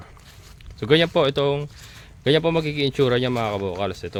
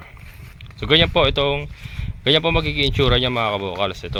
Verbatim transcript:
So ganyan po itong ganyan po magiging itsura niya mga kabukals. Ito